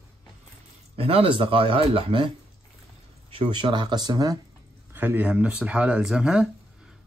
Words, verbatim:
هنا اصدقائي هاي اللحمة شوف شلون راح اقسمها، خليها بنفس الحالة الزمها